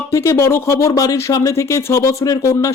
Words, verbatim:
থেকে বড় খবর, বাড়ির সামনে থেকে ছ বছরের কন্যা